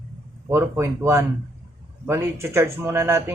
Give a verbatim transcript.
four point one. Bali, charge muna natin